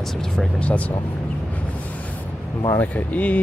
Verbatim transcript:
It's a fragrance, that's all. Monica E.